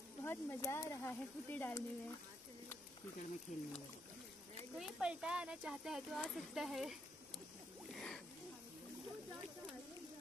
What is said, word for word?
बहुत मजा आ रहा है फुटे डालने में, कीचड़ में खेलने में। कोई पलटा आना चाहता है तो आ सकता है।